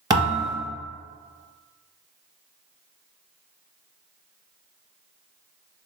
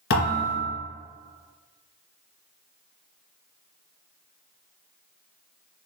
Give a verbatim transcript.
(no speech)